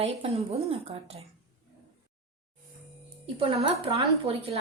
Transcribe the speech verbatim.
Fry பண்ணும்போது நான் காட்டுறேன். இப்போ நம்ம ப்ரான் பொரிக்கலாம்.